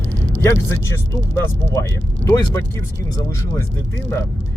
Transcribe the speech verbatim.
Як зачасту в нас буває, то з батьків, з ким залишилась дитина,